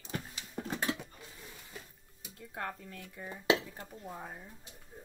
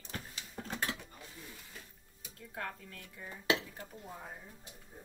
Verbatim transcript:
Take your coffee maker, get a cup of water.